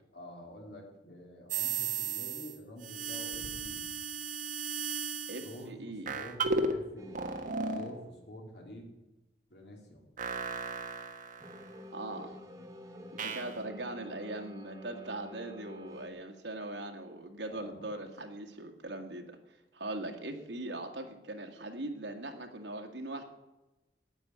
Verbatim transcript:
اه اقول لك آه، عنصر كيميائي الرمز بتاعه اف اي. فلور، فوسفور، حديد، برينيسيوم. اه انت كده ترجعني لايام تالتة اعدادي وايام ثانوي يعني، وجدول الدوري الحديثي والكلام دي ده. هقول لك اف اي اعتقد كان الحديد، لان احنا كنا واخدين واحد